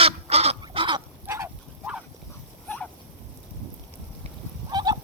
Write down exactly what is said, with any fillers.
(no speech)